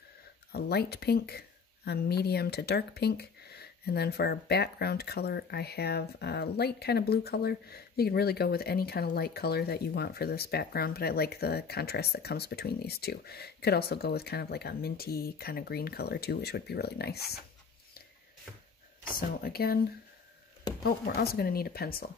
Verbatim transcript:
a light pink, a medium to dark pink, and then for our background color, I have a light kind of blue color. You can really go with any kind of light color that you want for this background, but I like the contrast that comes between these two. You could also go with kind of like a minty kind of green color too, which would be really nice. So again, oh, we're also going to need a pencil.